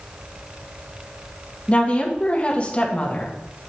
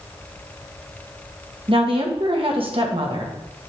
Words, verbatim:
Now the emperor had a stepmother,